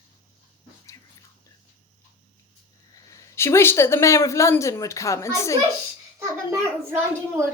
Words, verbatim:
She wished that the Mayor of London would come and I see. I wish that the Mayor of London would